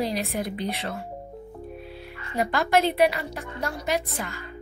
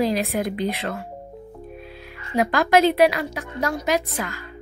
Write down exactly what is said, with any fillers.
ni serbisyo. Napapalitan ang takdang petsa